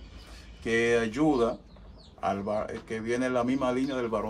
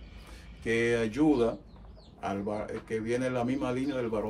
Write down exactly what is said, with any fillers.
que ayuda, al, que viene en la misma línea del varón